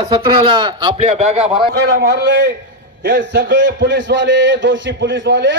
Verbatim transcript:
सत्राला आपल्या बॅगा भरायला मारले हे सगळे पोलीसवाले दोषी पोलीसवाले